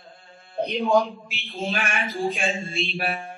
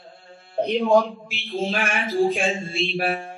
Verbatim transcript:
ربكما تكذبان